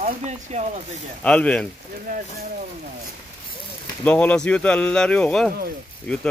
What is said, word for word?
Albenskiy xolos aka. Alben. Xudo xolasi yo'tallar yo'q-a? Yo'q, yo'q.